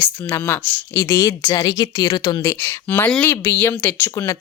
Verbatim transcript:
ఇస్తుందమ్మా, ఇది జరిగి తీరుతుంది. మళ్ళీ బియ్యం తెచ్చుకున్న